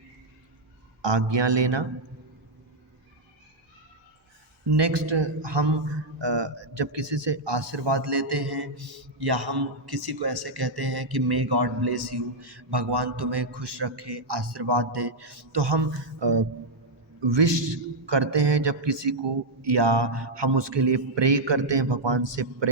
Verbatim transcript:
आज्ञा लेना। नेक्स्ट हम जब किसी से आशीर्वाद लेते हैं या हम किसी को ऐसे कहते हैं कि मे गॉड ब्लेस यू, भगवान तुम्हें खुश रखे, आशीर्वाद दे, तो हम विश करते हैं जब किसी को, या हम उसके लिए प्रे करते हैं, भगवान से प्रे